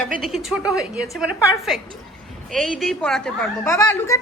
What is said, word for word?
দেখি ছোট হয়ে গিয়েছে, মানে পারফেক্ট। এই দিয়ে পরাতে পারবো। বাবা লুক